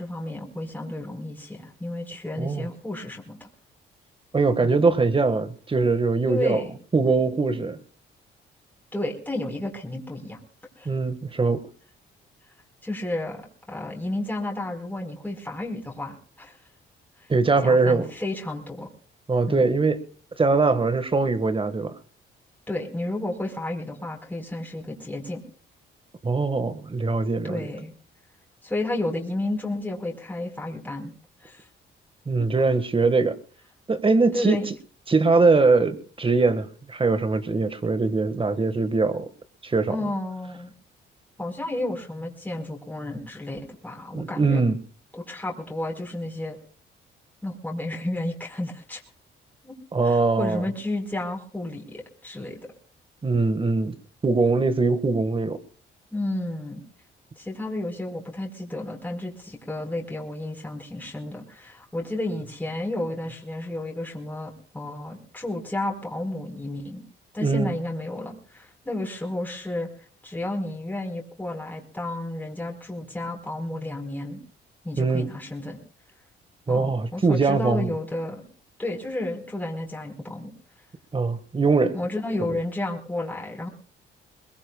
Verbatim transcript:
这方面会相对容易一些，因为缺那些护士什么的。哎呦，感觉都很像啊，就是这种幼教、护工、护士。对，但有一个肯定不一样。嗯，什么？就是呃，移民加拿大，如果你会法语的话，有加分是吗？非常多。哦，对，因为加拿大好像是双语国家，对吧？对，你如果会法语的话，可以算是一个捷径。哦，了解了解。对，所以他有的移民中介会开法语班。嗯，就让你学这个。那哎，那其对其其他的职业呢？还有什么职业？除了这些，哪些是比较缺少的？哦，好像也有什么建筑工人之类的吧，我感觉嗯，都差不多，就是那些那活儿没人愿意干那种，或者什么哦，居家护理之类的。嗯嗯，护工类似于护工那种。嗯，其他的有些我不太记得了，但这几个类别我印象挺深的。我记得以前有一段时间是有一个什么呃住家保姆移民，但现在应嗯该没有了。那个时候是只要你愿意过来当人家住家保姆两年，你就可以嗯，拿身份。哦，哦，住我所知道的家保姆有的，对，就是住在人家家有个保姆。啊，佣人我知道有是吧？人这样过来，然后